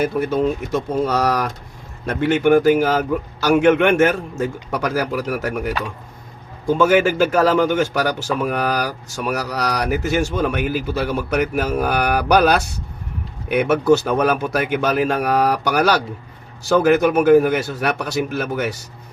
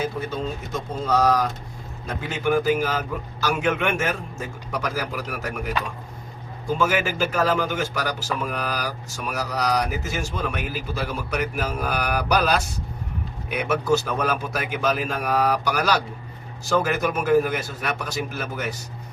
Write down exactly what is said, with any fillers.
Ito, itong, ito pong uh, nabili po natin uh, angle grinder. Papalitan po natin ng time mga ito. Kumbaga dagdag kaalaman ito guys para po sa mga sa mga uh, netizens po na mahilig po talaga magpalit ng uh, balas. Eh bagkos na walang po tayo kibali ng uh, pangalag. So ganito lang po gawin ito guys. So, napakasimple lang po guys.